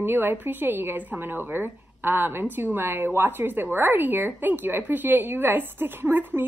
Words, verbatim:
New, I appreciate you guys coming over. Um, and to my watchers that were already here, thank you. I appreciate you guys sticking with me